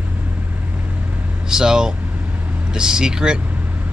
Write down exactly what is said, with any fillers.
So, the secret